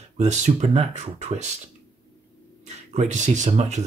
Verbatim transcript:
with a supernatural twist. Great to see so much of